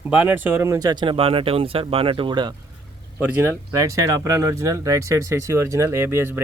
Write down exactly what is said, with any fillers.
Bonnet showroom నుంచి వచ్చిన bonnet ఉంది సార్. బానెట్ కూడా original. Right side apron original, right side సెసి original, ABS brake